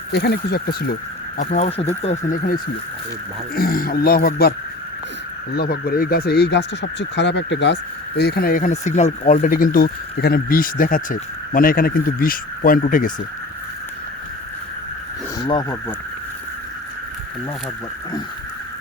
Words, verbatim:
এখানে কিছু একটা ছিল, আপনারা অবশ্যই দেখতে পাচ্ছেন এখানেই ছিল। আল্লাহু আকবার, আল্লাহু আকবার। এই গাছে, এই গাছটা সবচেয়ে খারাপ একটা গাছ। এই এখানে এখানে সিগন্যাল অলরেডি কিন্তু এখানে বিশ দেখাচ্ছে, মানে এখানে কিন্তু বিশ পয়েন্ট উঠে গেছে। আল্লাহু আকবার, আল্লাহু আকবার।